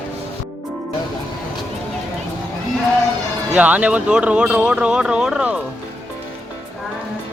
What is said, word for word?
ಆನೆ ಬಂತು, ಓಡ್ರು ಓಡ್ರು ಓಡ್ರು ಓಡ್ರು ಓಡ್ರು